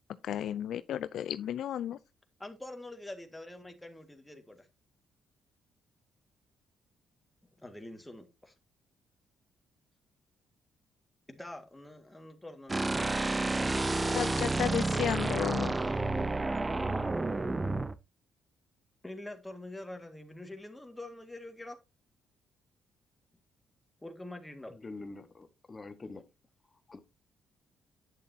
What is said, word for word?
Okay invite കൊടുക്കുക. ഇബിനു വന്നു. അത് തുറന്നു കൊടുക്കുക. ആദ്യത്തെ അവരെ മൈക്ക് അൺമ്യൂട്ട് ചെയ്ത് കയറിക്കോട്ടെ. അതെ ലിൻസ് ഒന്ന് ഇതാ ഒന്ന് ഒന്ന് തുറന്നു. ഇല്ല തുറന്നു കയറാല്ല. ഇബിനു ഷെല്ലിന്ന് ഒന്ന് തുറന്നു കയറി നോക്കിയടാ. ഊർക്കം മാറ്റിയിട്ടുണ്ടാവും.